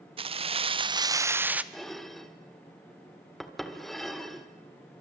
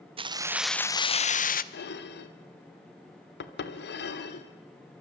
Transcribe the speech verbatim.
(no speech)